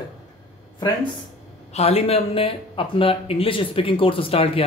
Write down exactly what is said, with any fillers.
friends, हाल ही में हमने अपना इंग्लिश स्पीकिंग कोर्स स्टार्ट किया